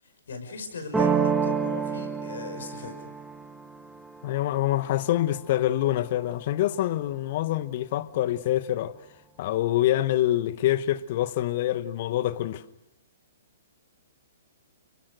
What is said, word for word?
يعني في استغلال اكتر ما في استفادة. ايوه، هم حاسسهم بيستغلونا فعلا، عشان كده اصلا المعظم بيفكر يسافر او يعمل كير شيفت، اصلا يغير الموضوع ده كله.